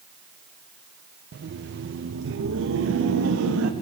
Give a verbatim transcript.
(no speech)